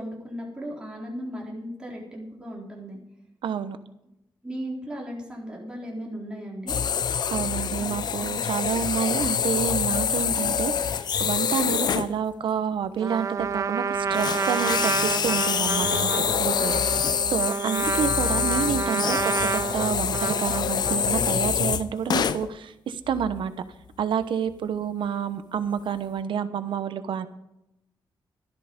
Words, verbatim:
వండుకున్నప్పుడు ఆనందం మరింత రెట్టింపుగా ఉంటుంది. అవును. మీ ఇంట్లో అలాంటి సందర్భాలేమైనా ఉన్నాయండి? అవునండి. మాకు చాలా ఉన్నాయి. అంటే నాకేంటంటే వంట అనేది చాలా ఒక హాబీ లాంటిదే కాకుండా ఒక స్ట్రెస్ అనేది తగ్గిస్తూ ఉంటుందనమాట నాకెప్పుడూ కూడా. సో, అందుకే కూడా నేనేంటంటే కొత్త కొత్త వంటలు కానివ్వండి, ఏమన్నా తయారు చేయాలంటే కూడా నాకు ఇష్టమనమాట. అలాగే ఇప్పుడు మా అమ్మ కానివ్వండి, అమ్మమ్మ వాళ్ళు కా